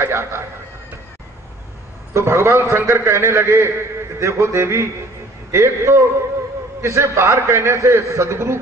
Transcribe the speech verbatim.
जाता है। तो भगवान शंकर कहने लगे कि देखो देवी, एक तो इसे बाहर कहने से सदगुरु